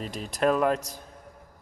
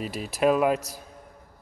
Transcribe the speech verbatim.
L E D tail lights.